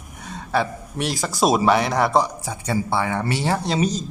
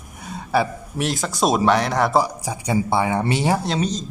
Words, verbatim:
มีอีกสักสูตรไหมนะฮะก็จัดกันไปนะมีฮะยังมีอีก